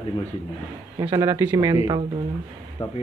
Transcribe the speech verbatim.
Di mesinnya. Yang sana tadi si mental tuh. Tapi